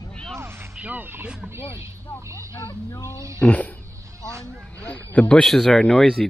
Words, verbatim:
The bushes are noisy.